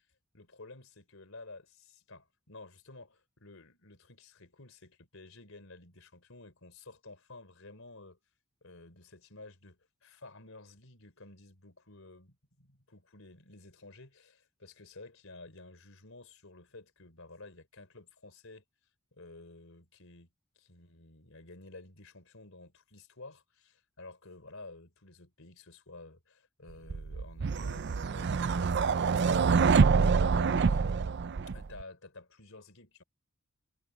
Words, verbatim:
Le problème, c'est que là, là, si- enfin, non, justement, le, le truc qui serait cool, c'est que le P S G gagne la Ligue des Champions et qu'on sorte enfin vraiment euh, euh, de cette image de Farmers League, comme disent beaucoup, euh, beaucoup les, les étrangers. Parce que c'est vrai qu'il y a, il y a un jugement sur le fait que, bah voilà, il y a qu'un club français euh, qui est- qui a gagné la Ligue des Champions dans toute l'histoire, alors que voilà, euh, tous les autres pays, que ce soit euh, en Allemagne, en Angleterre, T'as, t'as, t'as plusieurs équipes qui ont